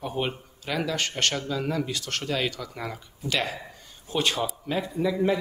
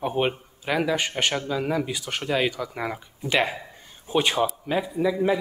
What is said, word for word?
ahol rendes esetben nem biztos, hogy eljuthatnának. De, hogyha meg, meg, meg